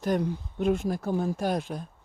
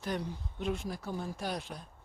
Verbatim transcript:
te różne komentarze.